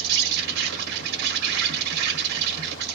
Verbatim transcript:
(no speech)